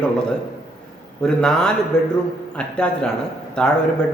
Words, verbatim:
ഉള്ളത് ഒരു നാല് ബെഡ്റൂം അറ്റാച്ച്ഡ് ആണ്. താഴെ ഒരു ബെഡ്റൂം